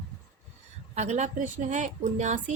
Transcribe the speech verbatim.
अगला प्रश्न है उन्यासी